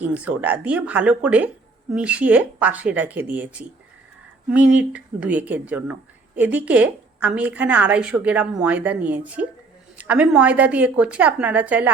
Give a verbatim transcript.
Baking soda দিয়ে ভালো করে মিশিয়ে পাশে রেখে দিয়েছি মিনিট দুয়েকের জন্য। এদিকে আমি এখানে আড়াইশো গ্রাম ময়দা নিয়েছি। আমি ময়দা দিয়ে করছি, আপনারা চাইলে